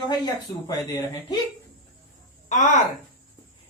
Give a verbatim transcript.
जो है एक्स रुपए दे रहे हैं। ठीक, आर